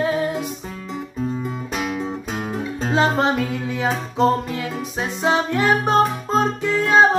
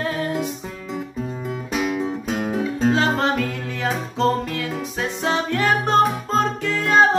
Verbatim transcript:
La familia comience sabiendo por qué